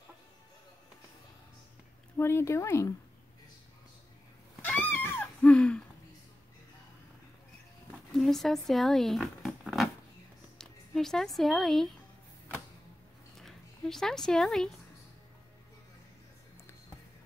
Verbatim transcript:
What are you doing? You're so silly. You're so silly. You're so silly.